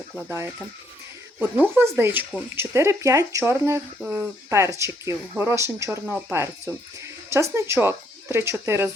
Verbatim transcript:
викладаєте. Одну гвоздичку, чотири-п'ять чорних перчиків, горошин чорного перцю, часничок три-чотири